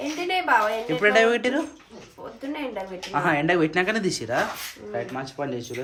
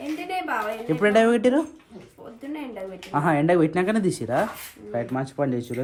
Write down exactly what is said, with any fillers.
ఎప్పుడు ఎండకు పెట్టారు? పొద్దున్నే ఎండకు పెట్టారు. ఎండకు పెట్టినాకనే తీసిరా? రైట్, మంచి పని చేసిరు.